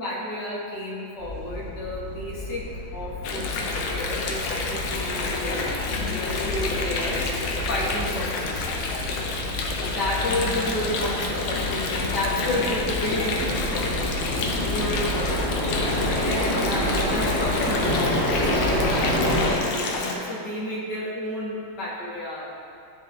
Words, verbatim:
Patriarch came forward, the basic of good behavior is actually being there, fighting for something. So that is the good concept of bullying. That's the motivation of bullying. So they make their own patriarch